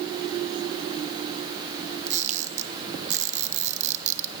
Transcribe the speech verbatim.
(no speech)